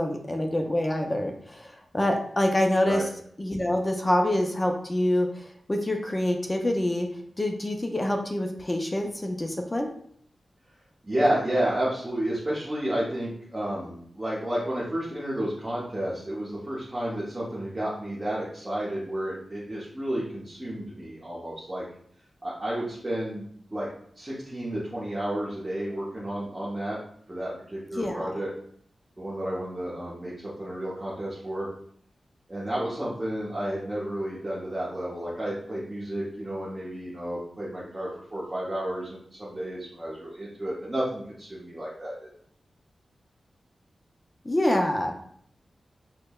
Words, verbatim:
um, in a good way either. But, like, I Right. noticed, you know, this hobby has helped you with your creativity. Do do you think it helped you with patience and discipline? Yeah, yeah, absolutely. Especially, I think, um, like like when I first entered those contests, it was the first time that something had got me that excited where it, it just really consumed me almost. Like I, I would spend like sixteen to twenty hours a day working on on that for that particular Yeah. project, the one that I won the um, Make Something a Real contest for. And that was something I had never really done to that level. Like I had played music, you know, and maybe, you know, played my guitar for four or five hours and some days when I was really into it, but nothing consumed me like that did. Yeah.